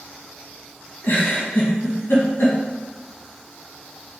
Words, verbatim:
(no speech)